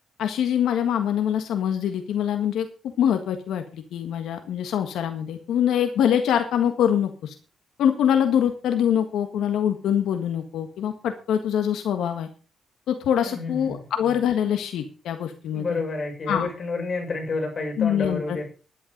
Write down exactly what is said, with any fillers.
अशी जी माझ्या मामानं मला समज दिली, ती मला म्हणजे खूप महत्त्वाची वाटली, की माझ्या म्हणजे संसारामध्ये. "तू ना एक भले चार कामं करू नकोस, पण कुणाला दुरुत्तर देऊ नको, कुणाला उलटून बोलू नको किंवा फटकळ तुझा जो स्वभाव आहे, तो थोडासा हं, हं, तू हं. आवर घालायला शिक त्या गोष्टीमध्ये." बरोबर आहे की ह्या हां. गोष्टींवर नियंत्रण ठेवलं पाहिजे तोंडावर नियंत्रण वगैरे.